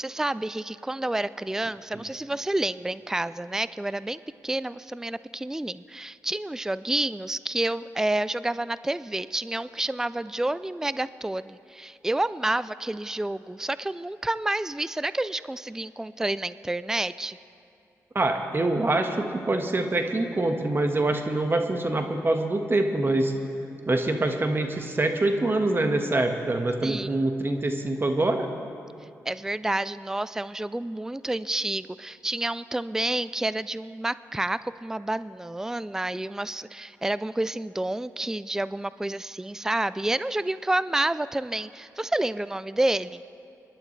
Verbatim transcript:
Você sabe, Rick, quando eu era criança, não sei se você lembra em casa, né? Que eu era bem pequena, você também era pequenininho. Tinha uns joguinhos que eu eh, jogava na T V. Tinha um que chamava Johnny Megatone. Eu amava aquele jogo, só que eu nunca mais vi. Será que a gente conseguiu encontrar ele na internet? Ah, eu acho que pode ser até que encontre, mas eu acho que não vai funcionar por causa do tempo. Nós, nós tínhamos praticamente sete, oito anos, né, nessa época. Nós estamos Sim. com trinta e cinco agora. É verdade, nossa, é um jogo muito antigo. Tinha um também que era de um macaco com uma banana e umas. Era alguma coisa assim, Donkey, de alguma coisa assim, sabe? E era um joguinho que eu amava também. Você lembra o nome dele?